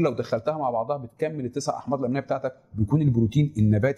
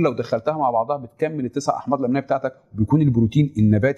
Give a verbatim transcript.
لو دخلتها مع بعضها بتكمل التسع احماض الامينيه بتاعتك، وبيكون البروتين النباتي